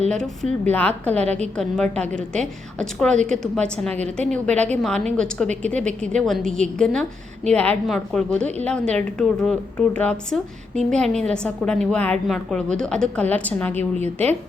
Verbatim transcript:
Colour full black ಕಲರಾಗಿ convert ಆಗಿರುತ್ತೆ. ಹಚ್ಕೊಳ್ಳೋದಕ್ಕೆ ತುಂಬ ಚೆನ್ನಾಗಿರುತ್ತೆ. ನೀವು ಬೆಳಗ್ಗೆ ಮಾರ್ನಿಂಗ್ ಹಚ್ಕೋಬೇಕಿದ್ರೆ ಬೇಕಿದ್ರೆ ಒಂದು ಎಗ್ಗನ್ನು ನೀವು ಆ್ಯಡ್ ಮಾಡ್ಕೊಳ್ಬೋದು, ಇಲ್ಲ ಒಂದೆರಡು ಟೂ ಟೂ ಡ್ರಾಪ್ಸು ನಿಂಬೆ ಹಣ್ಣಿನ ರಸ ಕೂಡ ನೀವು ಆ್ಯಡ್ ಮಾಡ್ಕೊಳ್ಬೋದು. ಅದು ಕಲರ್ ಚೆನ್ನಾಗಿ ಉಳಿಯುತ್ತೆ.